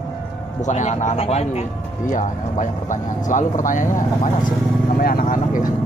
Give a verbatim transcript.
bukan yang anak-anak lagi. Kan? Iya, banyak pertanyaan. Selalu pertanyaannya kemana sih? Namanya anak-anak ya.